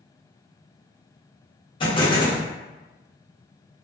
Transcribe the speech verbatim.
(no speech)